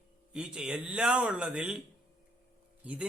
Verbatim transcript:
ഈ എല്ലാം ഉള്ളതിൽ ഇതിന്